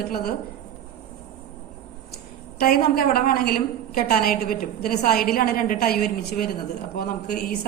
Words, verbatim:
Tie നമുക്ക് എവിടെ വേണമെങ്കിലും കെട്ടാനായിട്ട് പറ്റും. ഇതിന് സൈഡിലാണ് രണ്ട് ടൈ ഒരുമിച്ച് വരുന്നത്. അപ്പോൾ നമുക്ക് ഈ